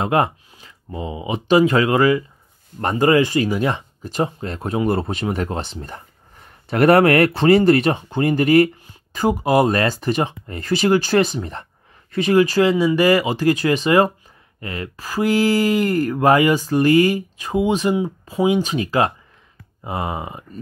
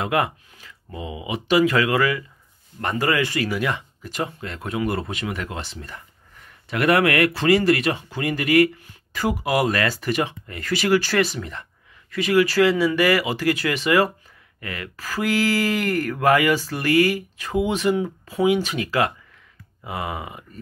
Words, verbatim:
가 뭐 어떤 결과를 만들어낼 수 있느냐, 그쵸? 네, 그 정도로 보시면 될 것 같습니다. 자, 그 다음에 군인들이죠. 군인들이 took a rest죠. 네, 휴식을 취했습니다. 휴식을 취했는데 어떻게 취했어요? 예, previously chosen point니까 어,